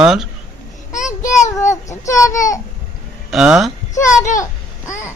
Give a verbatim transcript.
আর